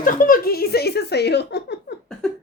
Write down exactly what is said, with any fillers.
Ako mag-iisa-isa sa'yo.